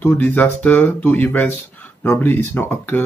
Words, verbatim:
two disasters, two events normally is not occur